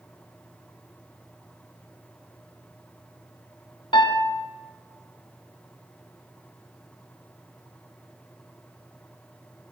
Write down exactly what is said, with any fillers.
(no speech)